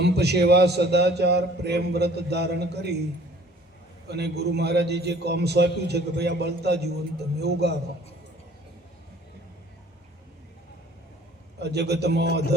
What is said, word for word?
સંત સેવા સદાચાર પ્રેમ વ્રત ધારણ કરી અને ગુરુ મહારાજે જે કામ સોંપ્યું છે કે ભાઈ આ બળતા જીવન તમે ઉગાડો. આ જગતમાં